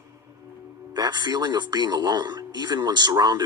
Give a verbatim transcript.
That feeling of being alone, even when surrounded